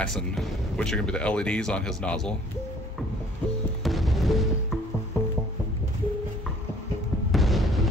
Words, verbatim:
which are going to be the L E Ds on his nozzle.